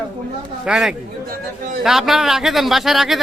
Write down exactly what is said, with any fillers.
তাই নাকি? তা আপনারা রাখে দেন, বাসায় রাখে দেন।